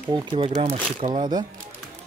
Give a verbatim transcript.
полкилограмма шоколада,